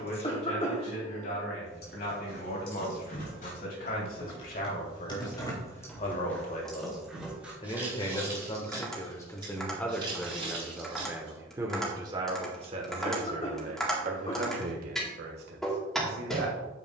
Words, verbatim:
Wished gently chid her daughter Annie for not being more demonstrative when such kindnesses were showered for her to see on her old playfellows, and entertained them with some particulars concerning the other deserving members of her family, whom it was desirable to set on their deserving legs, of the country again, for instance. See that!